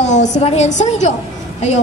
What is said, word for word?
Oh, sebagian Seminjo. Ayo.